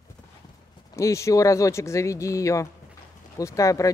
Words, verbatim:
И еще разочек заведи ее. Пускай пройдет.